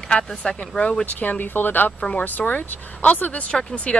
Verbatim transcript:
at the second row, which can be folded up for more storage. Also, this truck can seat up